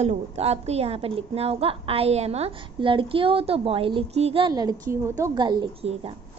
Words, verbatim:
हो तो आपको यहाँ पर लिखना होगा आई एम अ, लड़के हो तो बॉय लिखिएगा, लड़की हो तो गर्ल लिखिएगा।